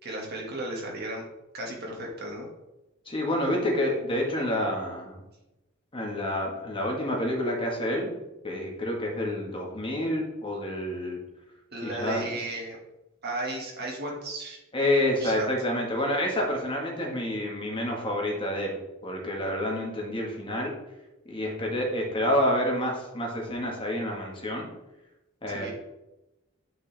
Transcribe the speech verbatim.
que las películas les salieran casi perfectas, ¿no? Sí, bueno, viste que de hecho en la, en la, en la última película que hace él, que creo que es del dos mil o del... Sí, La ya... de Ice, Ice Watch Esa, Shot. exactamente. Bueno, esa personalmente es mi, mi menos favorita de él, porque la verdad no entendí el final y esperé- esperaba ver más, más escenas ahí en la mansión. Eh, Sí.